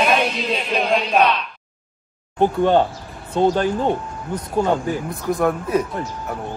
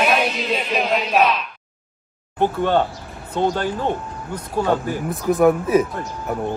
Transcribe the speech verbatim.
僕は総大の息子なんで、息子さんで、はい、あの